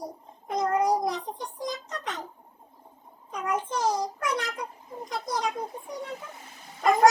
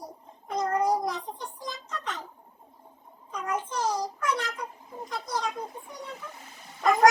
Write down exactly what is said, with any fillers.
মানে ওর ওই মেসেজ এসেছিল একটা, তাই তা বলছে কই না তো, এরকম কিছুই না তো।